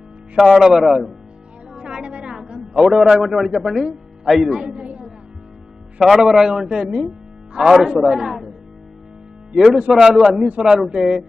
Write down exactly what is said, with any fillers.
షాడవరాగం. ఔడవరాగం అంటే మళ్ళీ చెప్పండి, ఐదు. షాడవరాగం అంటే ఎన్ని? ఆరు స్వరాలు ఉంటాయి. ఏడు స్వరాలు అన్ని స్వరాలు ఉంటే